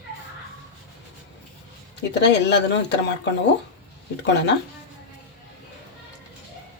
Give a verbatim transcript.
ಈ ಥರ ಎಲ್ಲದನ್ನು ಈ ಥರ ಮಾಡ್ಕೊಂಡು ನಾವು ಇಟ್ಕೊಳ್ಳೋಣ.